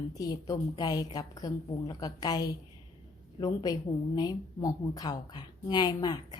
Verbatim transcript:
ที่ต้มไก่กับเครื่องปรุงแล้วก็ไก่ลงไปหุงในหม้อหุงข้าวค่ะง่ายมากค่ะ